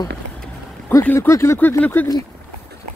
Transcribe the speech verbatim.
Quickly, quickly, quickly, quickly.